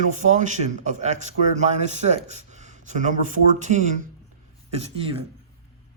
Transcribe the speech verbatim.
function of x squared minus six. So number fourteen is even.